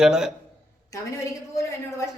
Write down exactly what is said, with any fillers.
അവന് ഒരിക്കൽ പോലും എന്നോട്